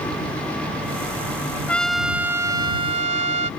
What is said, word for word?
(no speech)